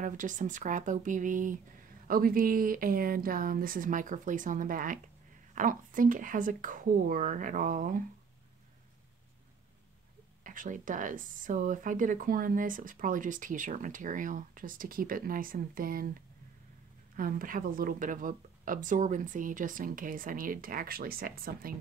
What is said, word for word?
of just some scrap O P V, O P V, and um, this is microfleece on the back. I don't think it has a core at all. Actually, it does. So if I did a core in this, it was probably just t-shirt material, just to keep it nice and thin, um, but have a little bit of a absorbency just in case I needed to actually set something